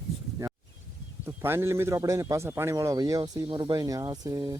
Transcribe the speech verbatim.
તો ફાઇનલી મિત્રો આપણે એને પાછા પાણીવાળા વહી આવશે મારું ભાઈ ને આ છે